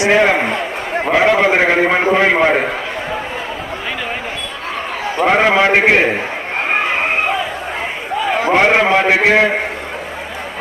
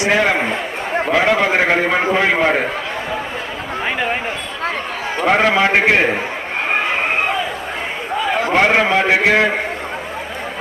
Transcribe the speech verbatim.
சேலம் வடபத்திர கலிமன் கோயில் மாடு வர்ற மாட்டுக்கு வர்ற மாட்டுக்கு